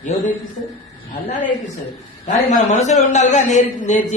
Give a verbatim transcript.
ఎవరు నేర్పిస్తారు? అన్నా నేర్పిస్తారు. కానీ మన మనసులో ఉండాలిగా నేర్చి నేర్చి